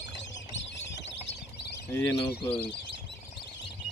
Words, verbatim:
এই যে নৌকো